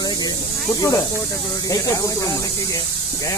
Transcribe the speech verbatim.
Puttur